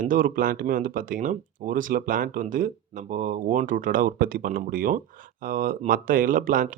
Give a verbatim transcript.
எந்த ஒரு பிளான்ட்டுமே வந்து பார்த்திங்கன்னா ஒரு சில பிளான்ட் வந்து நம்ம ஓன் ரூட்டடாக உற்பத்தி பண்ண முடியும். மற்ற எல்லா பிளான்ட்